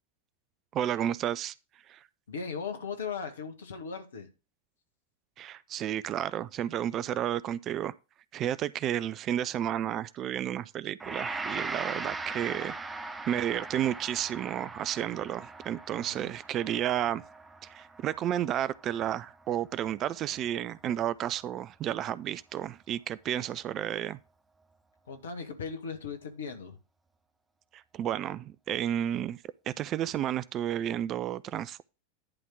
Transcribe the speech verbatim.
Hola, ¿cómo estás? Bien, ¿y vos cómo te va? Qué gusto saludarte. Sí, claro, siempre un placer hablar contigo. Fíjate que el fin de semana estuve viendo unas películas y la verdad que me divertí muchísimo haciéndolo. Entonces quería recomendártela o preguntarte si en dado caso ya las has visto y qué piensas sobre ella. Contame, ¿qué película estuviste viendo? Bueno, en este fin de semana estuve viendo Transformers.